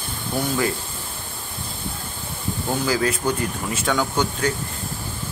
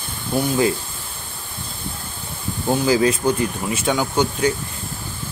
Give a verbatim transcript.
কুম্ভে কুম্ভে বৃহস্পতি ধনিষ্ঠা নক্ষত্রে,